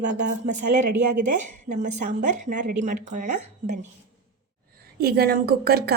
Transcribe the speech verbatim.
ಇವಾಗ ಮಸಾಲೆ ರೆಡಿಯಾಗಿದೆ. ನಮ್ಮ ಸಾಂಬಾರನ್ನ ರೆಡಿ ಮಾಡ್ಕೊಳ್ಳೋಣ ಬನ್ನಿ. ಈಗ ನಮ್ಮ ಕುಕ್ಕರ್